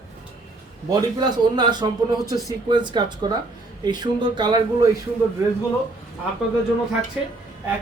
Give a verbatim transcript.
Body plus ওড়না সম্পূর্ণ হচ্ছে সিকোয়েন্স কাজ করা। এই সুন্দর কালারগুলো, এই সুন্দর ড্রেসগুলো আপনাদের জন্য থাকছে এক